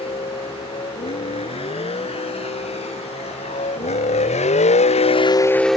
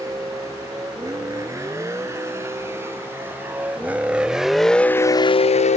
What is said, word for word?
(no speech)